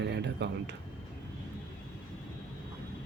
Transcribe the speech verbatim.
Add account.